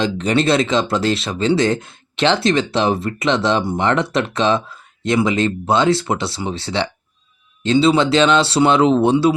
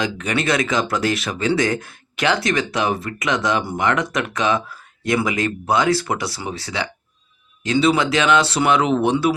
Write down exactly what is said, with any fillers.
ಗಣಿಗಾರಿಕಾ ಪ್ರದೇಶವೆಂದೇ ಖ್ಯಾತಿವೆತ್ತ ವಿಟ್ಲದ ಮಾಡತಡ್ಕ ಎಂಬಲ್ಲಿ ಭಾರೀ ಸ್ಫೋಟ ಸಂಭವಿಸಿದೆ. ಇಂದು ಮಧ್ಯಾಹ್ನ ಸುಮಾರು ಒಂದು